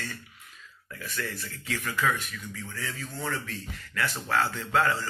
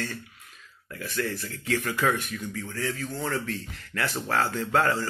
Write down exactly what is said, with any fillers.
Like I said, it's like a gift and a curse. You can be whatever you want to be. And that's the wild thing about it.